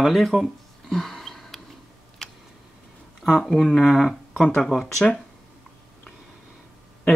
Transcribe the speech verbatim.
Lego ha un contagocce